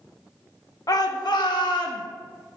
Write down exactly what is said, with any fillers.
Advan!